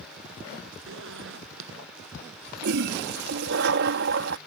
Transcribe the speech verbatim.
(no speech)